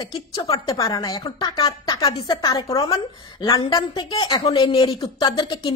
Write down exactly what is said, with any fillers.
কিচ্ছু করতে পারে না। এখন টাকা টাকা দিছে তারেক রহমান লন্ডন থেকে, এখন এই নেরি কুত্তাদেরকে